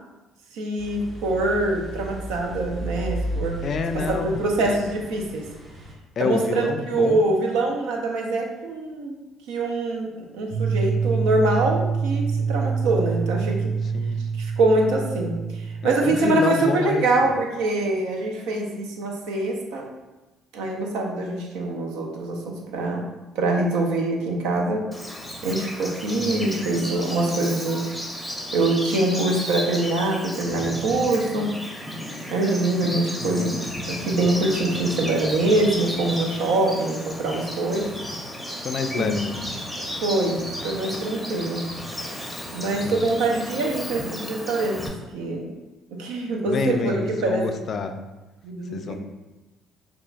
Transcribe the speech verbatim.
se for traumatizada, né? Se for é, passar não. por processos difíceis. É tá mostrando que o vilão nada mais é que um, um sujeito normal que se traumatizou, né? Então achei que, que ficou muito assim. Mas o fim de semana foi super legal, porque a gente fez isso na sexta, aí no sábado a gente tinha uns outros assuntos pra, pra resolver aqui em casa. A gente ficou aqui, fez umas coisas. Eu tinha um curso pra terminar, pra terminar meu curso. Aí domingo a gente foi aqui bem curtindo fim de semana mesmo, fomos no shopping, comprar umas coisas. Foi mais leve. Foi, foi mais tranquilo. Mas tô com vontade de ir aí pra esses restaurantes, porque o que você vem, vem, vocês vão gostar. Vocês vão